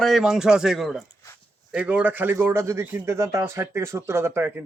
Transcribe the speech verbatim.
এই মাংস আছে এই গরুটা এই গরুটা খালি গরুটা যদি কিনতে চান তাও ষাট থেকে সত্তর হাজার টাকা কিনতে